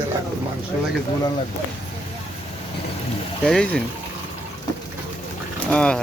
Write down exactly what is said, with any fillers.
মাংস লাগে ঝোলা লাগবে